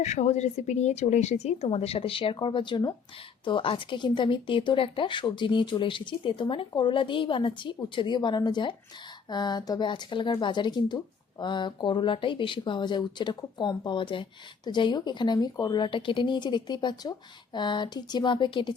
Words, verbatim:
সহজ রেসিপি নিয়ে চলে এসেছি তোমাদের সাথে শেয়ার করবার জন্য। তো আজকে কিন্তু আমি তেতোর একটা সবজি নিয়ে চলে এসেছি। তেতো মানে করলা দিয়েই বানাচ্ছি, উচ্ছে দিয়েও বানানো যায়, তবে আজকালকার বাজারে কিন্তু করলাটাই বেশি পাওয়া যায়, উচ্ছেটা খুব কম পাওয়া যায়। তো যাই হোক, এখানে আমি করলাটা কেটে নিয়েছি, দেখতেই পাচ্ছ ঠিক যে মাপে কেটে